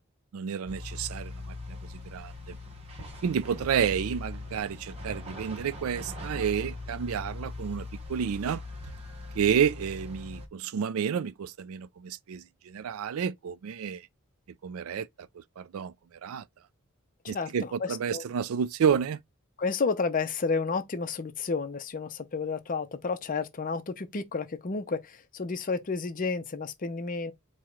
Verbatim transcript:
Non era necessaria una macchina così grande. Quindi potrei magari cercare di vendere questa e cambiarla con una piccolina che, ehm, mi consuma meno, mi costa meno come spese in generale, come e come retta, cos pardon, come rata. Pensi che Certo, potrebbe questo essere una soluzione? questo potrebbe essere un'ottima soluzione, se io non sapevo della tua auto, però certo un'auto più piccola che comunque soddisfa le tue esigenze, ma spendi me